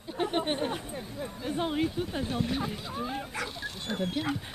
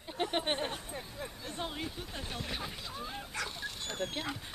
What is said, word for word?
Elles en rient toutes, elles en rient. Ça va bien.